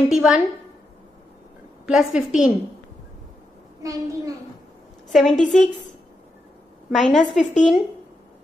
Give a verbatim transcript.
twenty-one plus fifteen. ninety-nine. seventy-six minus fifteen.